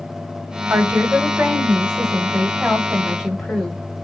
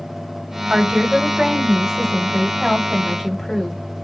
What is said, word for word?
Our dear little grannies is in great health and much improved.